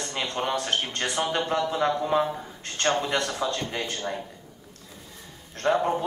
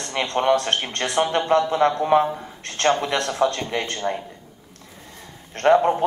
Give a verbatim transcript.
Să ne informăm, să știm ce s-a întâmplat până acum și ce am putea să facem de aici înainte. Deci noi, apropo